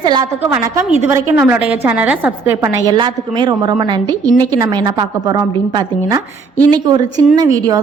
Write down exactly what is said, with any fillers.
எல்லாத்துக்கும் வணக்கம். இதுவரைக்கும் நம்மளுடைய சேனலை சப்ஸ்கிரைப் பண்ண எல்லாத்துக்குமே ரொம்ப ரொம்ப நன்றி. இன்னைக்கு நம்ம என்ன பார்க்க போறோம் அப்படின்னு பார்த்தீங்கன்னா, இன்னைக்கு ஒரு சின்ன வீடியோ